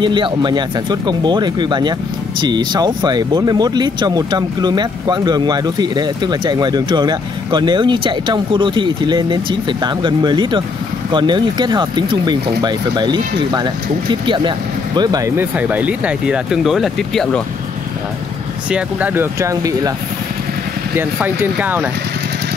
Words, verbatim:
Nhiên liệu mà nhà sản xuất công bố đây quý bà nhé, chỉ sáu phẩy bốn mươi mốt lít cho một trăm ki lô mét quãng đường ngoài đô thị đấy, tức là chạy ngoài đường trường đấy. Còn nếu như chạy trong khu đô thị thì lên đến chín phẩy tám, gần mười lít thôi. Còn nếu như kết hợp tính trung bình khoảng bảy phẩy bảy lít thì bạn ạ, cũng tiết kiệm đấy ạ. Với bảy mươi phẩy bảy lít này thì là tương đối là tiết kiệm rồi. Đấy. Xe cũng đã được trang bị là đèn phanh trên cao này,